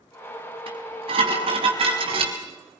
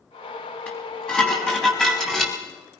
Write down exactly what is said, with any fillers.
(no speech)